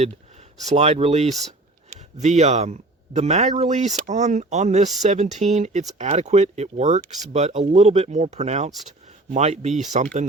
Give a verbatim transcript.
slide release. The um the mag release on on this seventeen, it's adequate, it works, but a little bit more pronounced might be something